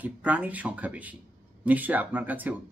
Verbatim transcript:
কি প্রাণীর সংখ্যা বেশি? নিশ্চয়ই আপনার কাছে